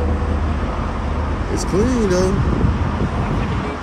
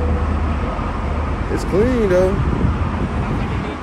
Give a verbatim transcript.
It's clean though.